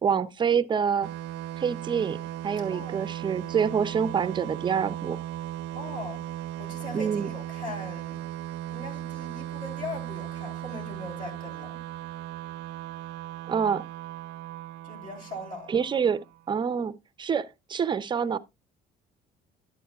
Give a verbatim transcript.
网飞的《黑镜》，还有一个是《最后生还者》的第二部。哦，我之前黑镜嗯，有看，应该是第一部跟第二部有看，后面就没有再跟了，嗯，就是比较烧脑。平时有，哦，是是很烧脑。